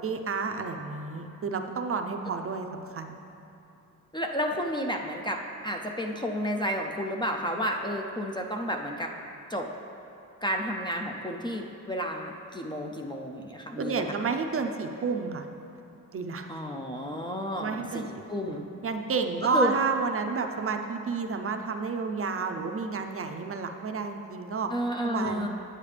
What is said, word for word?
เออาร์อะไรอย่างนี้คือเราก็ต้องนอนให้พอด้วยสำคัญแล้วคุณมีแบบเหมือนกับอาจจะเป็นธงในใจของคุณหรือเปล่าคะว่าเออคุณจะต้องแบบเหมือนกับจบการทำงานของคุณที่เวลากี่โมงกี่โมงอย่างเงี้ยค่ะส่วนใหญ่จะไม่ให้เกินสี่ทุ่มค่ะดีละอ๋อไม่ให้สี่ทุ่มอย่างเก่งก็ถ้าวันนั้นแบบสมาธิดีสามารถทำได้ยาวๆหรือว่ามีงานใหญ่ที่มันหลับไม่ได้จริงก็ประมาณ